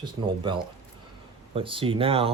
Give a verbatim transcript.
Just an old belt. Let's see now.